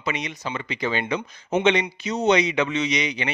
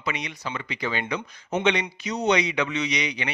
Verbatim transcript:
பணியில் சமர்ப்பிக்க வேண்டும். உங்களின் கியூ ஐ டபிள்யூ ஏ இணை